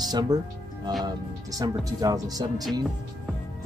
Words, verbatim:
December, um, December two thousand seventeen.